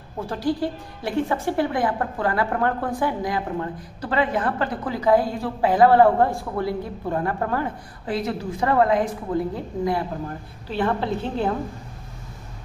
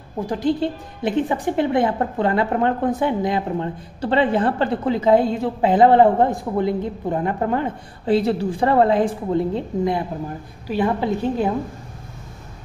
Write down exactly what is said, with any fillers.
वो तो ठीक है, लेकिन सबसे पहले बेटा यहाँ पर पुराना प्रमाण कौन सा है, नया प्रमाण। तो बेटा यहाँ पर देखो लिखा है, ये जो पहला वाला होगा इसको बोलेंगे पुराना प्रमाण और ये जो दूसरा वाला है इसको बोलेंगे नया प्रमाण। तो यहाँ पर लिखेंगे हम